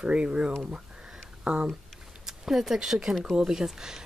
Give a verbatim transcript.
free room. Um, that's actually kind of cool because